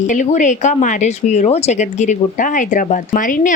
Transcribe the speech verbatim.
తెలుగు రేఖ marriage bureau, Jagadgirigutta, Hyderabad. మరిన్ని